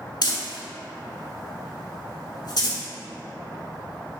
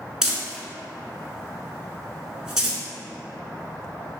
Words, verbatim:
(no speech)